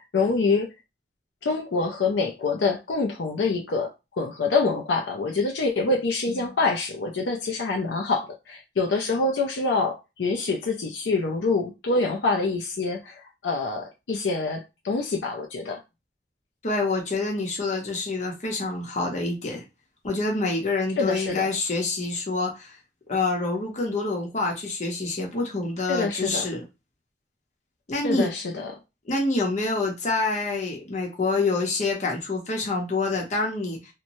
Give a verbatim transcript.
融于中国和美国的共同的一个混合的文化吧。我觉得这也未必是一件坏事，我觉得其实还蛮好的。有的时候就是要允许自己去融入多元化的一些呃一些东西吧，我觉得。对，我觉得你说的这是一个非常好的一点。我觉得每一个人是的，都应是的，该学习说，呃，融入更多的文化，去学习一些不同的是的，是的，知识。那是的，你，是的。那你有没有在美国有一些感触非常多的？当你